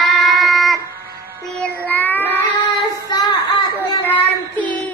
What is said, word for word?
Bila